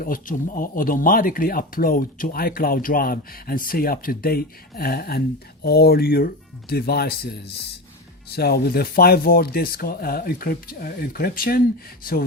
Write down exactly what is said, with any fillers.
autom- automatically upload to iCloud Drive and stay up to date uh, and all your devices. So with the five volt disk uh, encrypt, uh, encryption, so